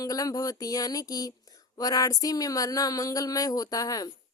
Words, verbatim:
मंगलम भवति, यानी कि वाराणसी में मरना मंगलमय होता है।